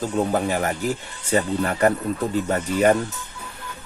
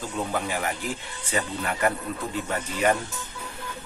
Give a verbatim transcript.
gelombangnya lagi saya gunakan untuk di bagian